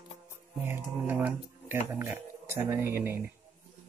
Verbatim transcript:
Nih teman-teman, kelihatan nggak caranya gini ini.